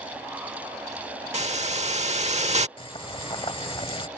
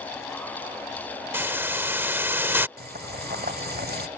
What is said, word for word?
(no speech)